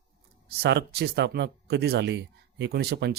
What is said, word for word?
सार्कची स्थापना कधी झाली? एकोणीसशे पंच्याण्णव